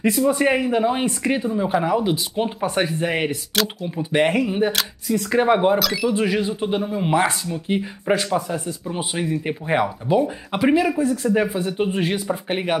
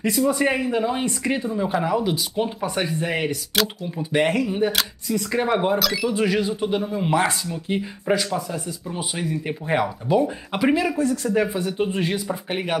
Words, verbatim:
E se você ainda não é inscrito no meu canal do desconto passagens aéreas ponto com ponto br ainda, se inscreva agora, porque todos os dias eu tô dando o meu máximo aqui para te passar essas promoções em tempo real, tá bom? A primeira coisa que você deve fazer todos os dias para ficar ligado